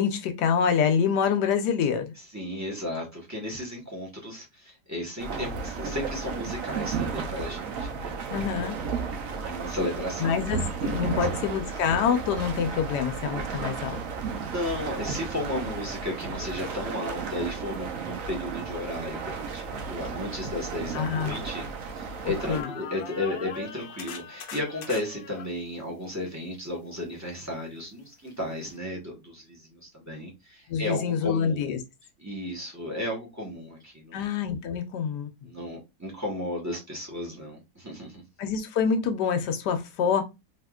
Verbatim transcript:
Identificar, olha, ali mora um brasileiro. Sim, exato, porque nesses encontros, eh, sempre é sempre são musicais também para a gente. Aham. Uma celebração. Mas assim, não pode ser música alta ou não tem problema se é a música mais alta? Não, eh, se for uma música que não seja tão alta e for num num período de horário, tipo, antes das dez da Ah, noite, é ok. tranqui é t é é bem tranquilo. E acontece também alguns eventos, alguns aniversários nos quintais, né, do dos vizinhos também, Os é algo vizinhos comum. holandeses. Isso, é algo comum aqui, não Ah, então é comum. não incomoda as pessoas não. Mas isso foi muito bom, essa sua fó